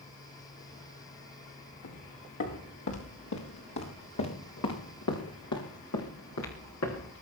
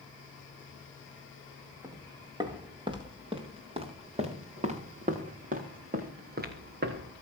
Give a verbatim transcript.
(no speech)